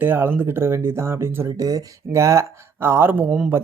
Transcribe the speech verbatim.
அளந்துக்கிட்ட வேண்டியதுதான் அப்படின்னு சொல்லிட்டு இங்கே ஆறுமுகமும்